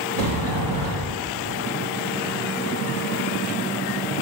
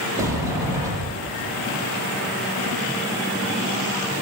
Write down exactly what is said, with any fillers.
(no speech)